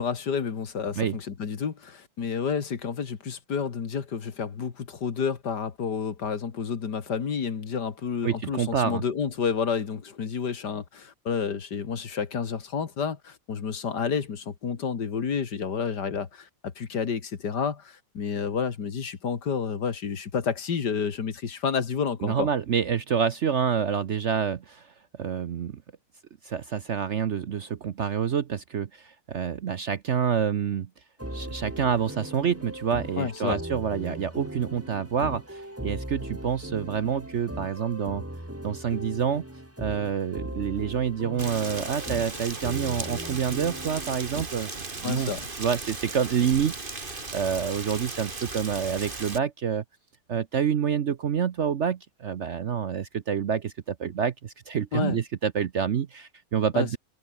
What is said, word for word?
me rassurer, mais bon, ça ça Oui. fonctionne pas du tout. Mais ouais, c'est qu'en fait, j'ai plus peur de me dire que je vais faire beaucoup trop d'heures par rapport au par exemple, aux autres de ma famille et me dire un peu Oui, un tu peu te le sentiment compares. de honte, ouais, voilà et donc je me dis: «Ouais, je suis un» voilà, j'ai moi, je suis à quinze heures trente là, bon, je me sens à l'aise, je me sens content d'évoluer. Je veux dire, voilà, j'arrive à à plus caler et cetera. Mais heu, voilà, je me dis: «Je suis pas encore, heu, voilà, je suis je suis pas taxi, je je maîtrise je suis pas un as du volant, quoi, encore». Normal, mais, heu, je te rassure, hein, heu, alors déjà, heu, hem, ç ça ça sert à rien de de se comparer aux autres parce que, heu, bah, chacun, hem, ch chacun avance à son rythme, tu vois? Et Ouais, je te c'est vrai. rassure, voilà, il y a il y a aucune honte à avoir et est-ce que tu penses vraiment que, par exemple, dans dans cinq dix ans, heu, les les gens ils te diront, heu: «Ah, tu as tu as eu le permis en en combien d'heures toi, par exemple?» Ouais, Non, c'est vrai. tu vois? C'est c'est comme limite, heu, aujourd'hui, c'est un peu comme, heu, avec le bac, heu heu: «Tu as eu une moyenne de combien toi au bac?» heu, bah, non, est-ce que tu as eu le bac? Est-ce que tu as pas eu le bac? Est-ce que tu as eu le permis? Ouais, Est-ce que tu as pas eu le permis? Mais on va pas ouais, te